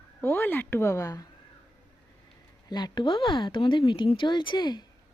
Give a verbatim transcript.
ও লাট্টু বাবা, লাট্টু বাবা তোমাদের মিটিং চলছে?